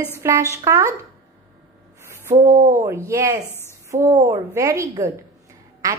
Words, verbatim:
This flashcard? Four. Yes, four. Very good. At